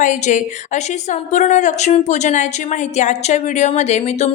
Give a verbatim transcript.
पाहिजे अशी संपूर्ण लक्ष्मीपूजनाची माहिती आजच्या व्हिडिओमध्ये मी तुम